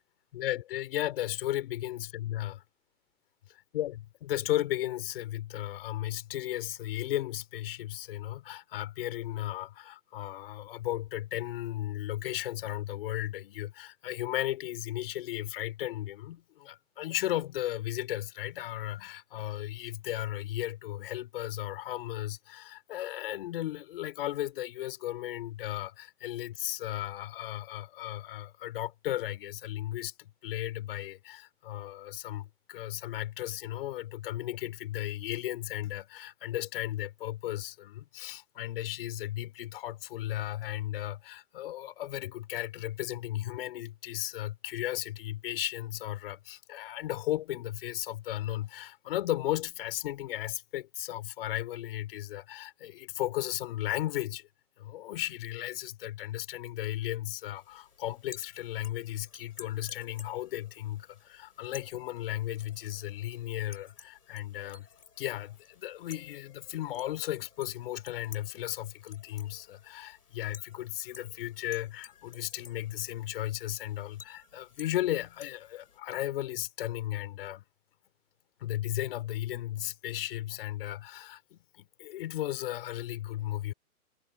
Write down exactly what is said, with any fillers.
The, the, yeah, the story begins with uh, yeah, the story begins with uh, a mysterious alien spaceships, you know, appear in uh, uh, about uh, ten locations around the world. You, uh, humanity is initially frightened, um, unsure of the visitors, right? Or uh, if they are here to help us or harm us. And uh, like always, the U S government uh, enlists uh, a, a, a, a doctor, I guess, a linguist played by uh, some uh, some actors, you know, to communicate with the aliens and uh, understand their purpose. Um, and uh, she's uh, deeply thoughtful uh, and uh, uh, a very good character representing humanity's uh, curiosity, patience, or uh, and hope in the face of the unknown. One of the most fascinating aspects of Arrival, it is uh, it focuses on language. You know, she realizes that understanding the aliens' uh, complex written language is key to understanding how they think. Unlike human language, which is uh, linear and uh, yeah, the, we, the film also explores emotional and uh, philosophical themes. Uh, yeah, if we could see the future, would we still make the same choices and all? Uh, visually, uh, Arrival is stunning, and uh, the design of the alien spaceships, and uh, it was uh, a really good movie.